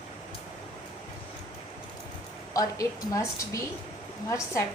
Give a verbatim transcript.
और it must be not set